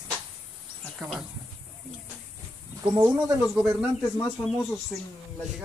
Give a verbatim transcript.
Acabado. Como uno de los gobernantes más famosos en la llegada